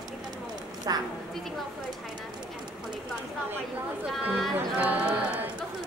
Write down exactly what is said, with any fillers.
จริงๆเราเคยใช้นะที่แอนคอลเลกตอนที่เราไปอยู่กันก็คือ